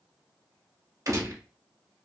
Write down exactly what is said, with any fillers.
(no speech)